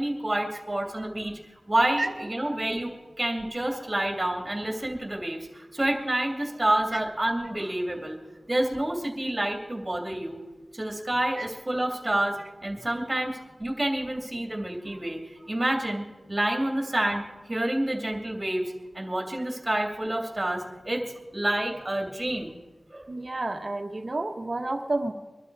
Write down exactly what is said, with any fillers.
Any quiet spots on the beach, why you know where you can just lie down and listen to the waves. So at night the stars are unbelievable. There's no city light to bother you, so the sky is full of stars, and sometimes you can even see the Milky Way. Imagine lying on the sand, hearing the gentle waves, and watching the sky full of stars. It's like a dream. Yeah, and you know, one of the